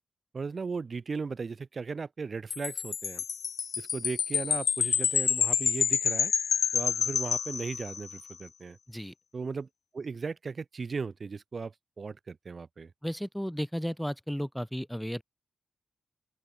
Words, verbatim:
थोड़ा-सा ना वो डिटेल में बताइए, जैसे क्या-क्या ना आपके रेड फ्लैग्स होते हैं, जिसको देख के है ना आप कोशिश करते हैं अगर वहाँ पे ये दिख रहा है, तो आप फिर वहाँ पे नहीं जाना प्रेफ़र करते हैं। जी। तो मतलब वो एग्ज़ैक्ट क्या-क्या चीज़ें होती हैं जिसको आप स्पॉट करते हैं वहाँ पे? वैसे तो देखा जाए तो आजकल लोग काफ़ी अवेयर